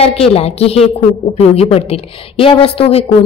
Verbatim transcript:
विचार केला की हे खूप उपयोगी पडतील. या वस्तू विकून